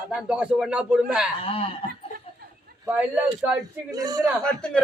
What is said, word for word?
அதான் தோசை ஒன்னா போடுமே பல்ல கடிச்சுக்கிட்டு